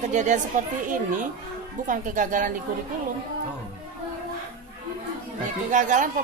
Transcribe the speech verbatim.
Kejadian seperti ini bukan kegagalan di kurikulum. Oh. Tapi... kegagalan